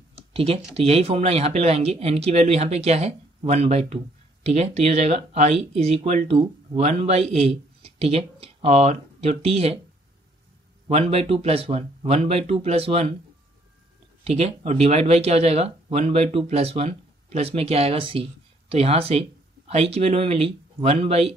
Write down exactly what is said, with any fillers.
ठीक है। तो यही फॉर्मूला यहाँ पे लगाएंगे, एन की वैल्यू यहाँ पे क्या है वन बाई टू, ठीक है। तो ये हो जाएगा I is equal to one by ए, ठीक है। और जो टी है one by two plus one, one by two plus one, ठीक है। और डिवाइड बाई क्या हो जाएगा one by two plus one, plus में क्या आएगा सी। तो यहाँ से आई की वैल्यू में मिली वन बाई